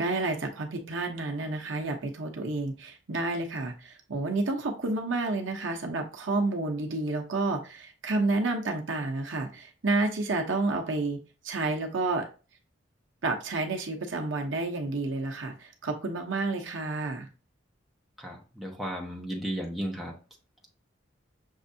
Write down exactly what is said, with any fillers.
ได้อะไรจากความผิดพลาดนั้นน่ะนะคะอย่าไปโทษตัวเองได้เลยค่ะโอ้โฮวันนี้ต้องขอบคุณมากๆเลยนะคะสำหรับข้อมูลดีๆแล้วก็คำแนะนำต่างๆอะค่ะน่าที่จะต้องเอาไปใช้แล้วก็ปรับใช้ในชีวิตประจำวันได้อย่างดีเลยล่ะค่ะขอบคุณมากๆเลยค่ะครับด้วยความยินดีอย่างยิ่งครับ